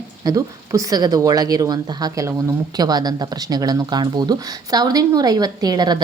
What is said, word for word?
ಅದು ಪುಸ್ತಕದ ಒಳಗಿರುವಂತಹ ಕೆಲವೊಂದು ಮುಖ್ಯವಾದಂಥ ಪ್ರಶ್ನೆಗಳನ್ನು ಕಾಣ್ಬೋದು. ಸಾವಿರದ ಎಂಟುನೂರ ಐವತ್ತೇಳರ